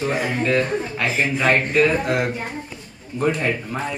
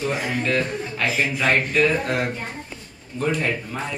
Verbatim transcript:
and uh, I can write uh, good head. My